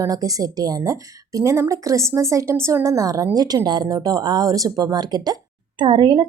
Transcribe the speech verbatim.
ഓണൊക്കെ set ചെയ്യാന്ന്. പിന്നെ നമ്മുടെ ക്രിസ്മസ് ഐറ്റംസ് കൊണ്ട് നിറഞ്ഞിട്ടുണ്ടായിരുന്നു കേട്ടോ ആ ഒരു സൂപ്പർ മാർക്കറ്റ്. തറയിൽ